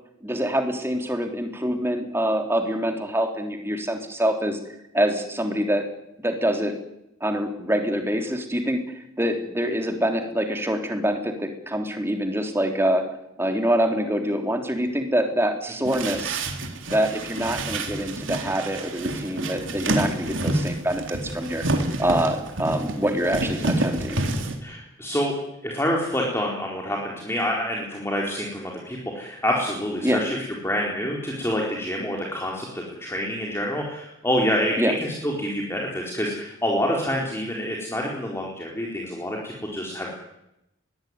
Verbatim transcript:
does it have the same sort of improvement uh, of your mental health and your, your sense of self as as somebody that that does it on a regular basis? Do you think that there is a benefit, like a short-term benefit that comes from even just like, uh, uh, you know what, I'm going to go do it once? Or do you think that that soreness, that if you're not going to get into the habit or the routine, that, that you're not going to get those same benefits from your uh, um, what you're actually attempting? So if I reflect on, on what happened to me, I, and from what I've seen from other people, absolutely, especially yeah. if you're brand new to, to like the gym or the concept of the training in general, oh yeah, it, yeah. it can still give you benefits, because a lot of times even, it's not even the longevity things, a lot of people just have